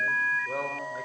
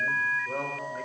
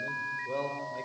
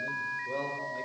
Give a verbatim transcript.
Well, I